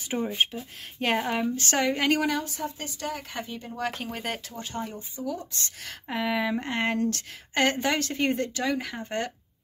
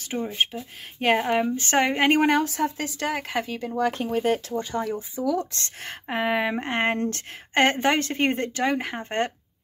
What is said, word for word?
storage. But yeah, um so anyone else have this deck? Have you been working with it? What are your thoughts? Um and uh, those of you that don't have it,